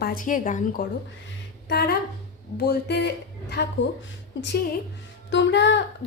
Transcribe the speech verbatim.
বাজিয়ে গান করো, তারা বলতে থাকো যে তোমরা